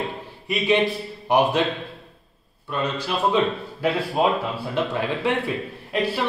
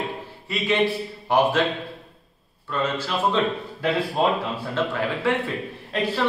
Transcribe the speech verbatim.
he gets of the production of a good. That is what comes under private benefit. External